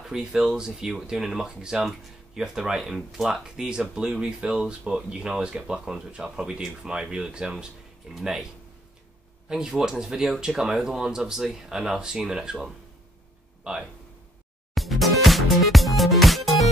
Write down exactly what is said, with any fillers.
refills. If you're doing a mock exam, you have to write in black. These are blue refills, but you can always get black ones, which I'll probably do for my real exams in May. Thank you for watching this video. Check out my other ones, obviously, and I'll see you in the next one. Bye.